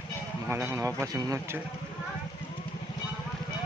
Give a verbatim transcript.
মাল এখন অফ আছে মনে হচ্ছে।